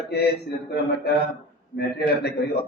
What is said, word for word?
Select করে আমরা একটা ম্যাটেরিয়াল অ্যাপ্লাই করি।